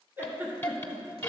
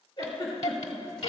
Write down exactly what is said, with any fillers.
(no speech)